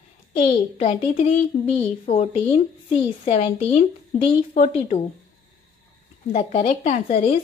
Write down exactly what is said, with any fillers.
A. twenty-three, B. fourteen, C. seventeen, D. forty-two. The correct answer is